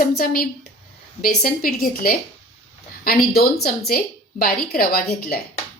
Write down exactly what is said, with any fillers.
चमचा मी बेसन पीठ घेतले आणि दोन चमचे बारीक रवा घेतलाय.